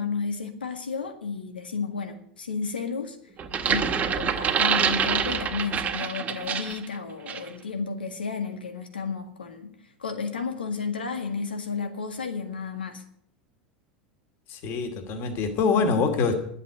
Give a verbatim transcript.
darnos ese espacio y decimos, bueno, sin celus, otra horita o, o el tiempo que sea en el que no estamos con, con estamos concentradas en esa sola cosa y en nada más. Sí, totalmente. Y después, bueno, vos que